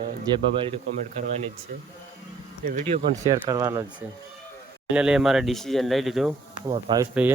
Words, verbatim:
જે બાબરી તો કોમેન્ટ કરવાની જ છે, એ વિડીયો પણ શેર કરવાનો જ છે. ફાઇનલી અમારે ડિસિઝન લઈ લીધું અમારા ભાવેશભાઈએ.